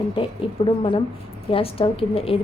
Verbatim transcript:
అంటే ఇప్పుడు మనం గ్యాస్ స్టవ్ కింద ఏది